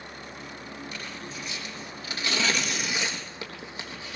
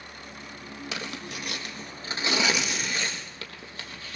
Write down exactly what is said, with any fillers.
(no speech)